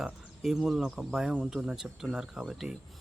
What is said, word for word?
ఏ మూలన ఒక భయం ఉంటుందని చెప్తున్నారు. కాబట్టి